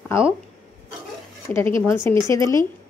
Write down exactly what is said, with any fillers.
आउ एटा टिके भल से मिसई देली